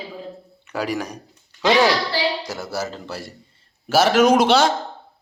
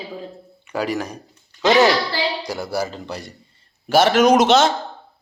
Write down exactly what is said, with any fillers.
गाडी नाही. अरे त्याला गार्डन पाहिजे. गार्डन उघडू का?